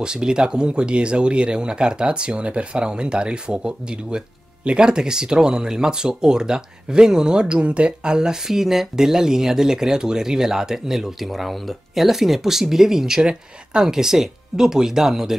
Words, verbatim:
possibilità comunque di esaurire una carta azione per far aumentare il fuoco di due. Le carte che si trovano nel mazzo Orda vengono aggiunte alla fine della linea delle creature rivelate nell'ultimo round. E alla fine è possibile vincere anche se, dopo il danno del